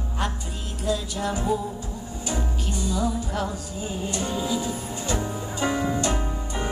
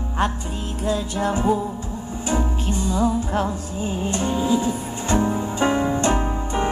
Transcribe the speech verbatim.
a briga de amor que não causei.